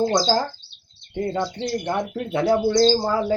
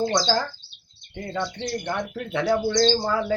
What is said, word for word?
होता ते रात्री गारपीट झाल्यामुळे मला